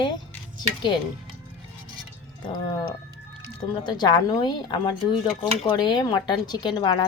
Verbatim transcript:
Chicken. তো তোমরা তো জানোই আমার দুই রকম করে মাটন চিকেন বানাতে